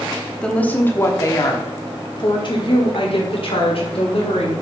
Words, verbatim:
then listen to what they are. For to you I give the charge of delivering